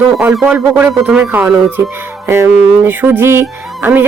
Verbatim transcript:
তো অল্প অল্প করে প্রথমে খাওয়ানো উচিত। সুজি আমি